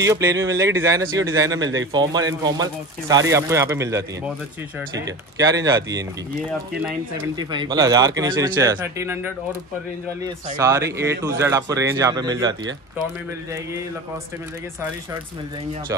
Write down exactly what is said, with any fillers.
Plane में मिल जाएगी, designer चाहिए डिजाइनर मिल जाएगी, फॉर्मल इनफॉर्मल सारी आपको यहाँ पे मिल जाती है। बहुत अच्छी शर्ट ठीक है। क्या रेंज आती है इनकी? ये आपकी नाइन सेवेंटी फाइव, मतलब हजार के नीचे नीचे थर्टीन हंड्रेड और ऊपर रेंज वाली है सारी ए टू जेड आपको रेंज यहाँ पे मिल जाती है। टॉमी मिल जाएगी, लकोस्टे मिल जाएगी, सारी शर्ट्स मिल जाएंगी।